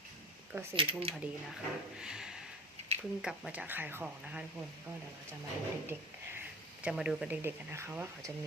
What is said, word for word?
ก็สี่ทุ่มพอดีนะคะเพิ่งกลับมาจากขายของนะคะทุกคนก็เดี๋ยวเราจะมาดูเด็กๆจะมาดูกับเด็กๆกันนะคะว่าเขาจะมี